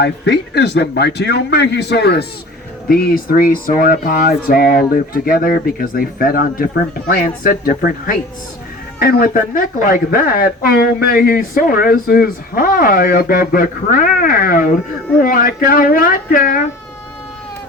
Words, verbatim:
My feet is the mighty Omegasaurus. These three sauropods all live together because they fed on different plants at different heights. And with a neck like that, Omegasaurus is high above the crowd. Waka waka!